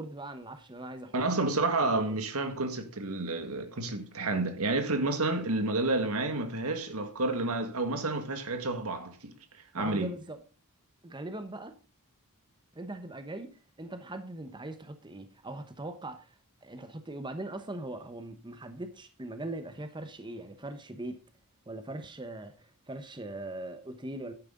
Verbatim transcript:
بقى انا ما اعرفش ان انا عايز انا اصلا احط. بصراحه مش فاهم كونسبت الكونسبت الامتحان ده. يعني افرض مثلا المجله اللي معايا ما فيهاش الافكار اللي انا عايز، او مثلا ما فيهاش حاجات شبه بعض كتير، ما هو اعمل ده ايه؟ بالظبط. غالبا بقى انت هتبقى جاي انت محدد انت عايز تحط ايه او هتتوقع انت تحط ايه، وبعدين اصلا هو هو محددش المجله يبقى فيها فرش ايه، يعني فرش بيت ولا فرش فرش اوتيل ولا